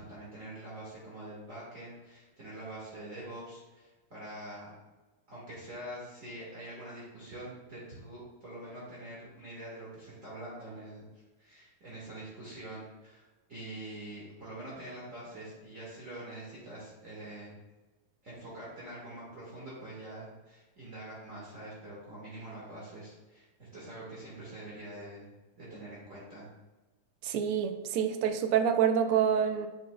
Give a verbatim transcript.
También tener la base como del backend, tener la base de DevOps, para, aunque sea si hay alguna discusión, de tú por lo menos tener una idea de lo que se está hablando en, el, en esa discusión y por lo menos tener las bases, y ya si luego necesitas eh, enfocarte en algo más profundo, pues ya indagas más, ¿sabes? Pero como mínimo las bases. Esto es algo que siempre se debería de, de tener en cuenta. Sí, sí, estoy súper de acuerdo con,